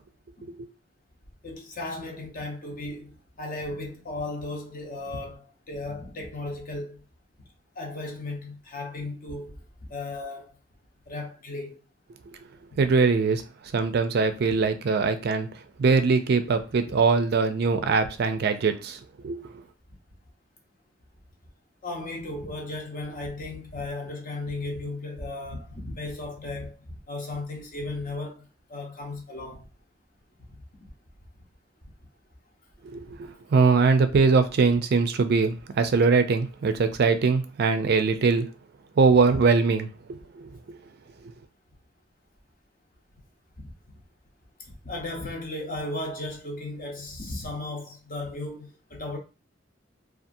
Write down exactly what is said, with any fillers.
It's fascinating time to be alive with all those uh, te- uh, technological advancement happening to uh, rapidly. It really is. Sometimes I feel like uh, I can barely keep up with all the new apps and gadgets. Uh, me too. Uh, just when I think I understanding a new pla uh, pace of tech, uh, some things even never uh, comes along. Uh, and the pace of change seems to be accelerating. It's exciting and a little overwhelming. Uh, definitely, I was just looking at some of the new